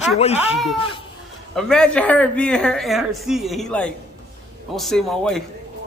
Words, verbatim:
choice you do. Imagine her being her in her seat and he like, don't say my wife.